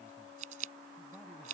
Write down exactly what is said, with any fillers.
(no speech)